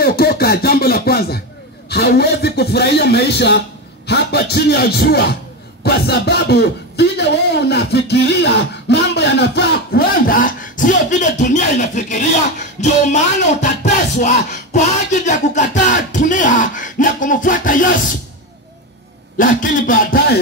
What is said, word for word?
Okoka, jambo la kwanza, hauwezi kufurahia maisha hapa chini ya jua kwa sababu vile wewe unafikiria mambo yanafaa kuenda sio vile dunia inafikiria. Ndio maana utateswa kwa ajili ya kukataa dunia na kumfuata Yesu, lakini baadaye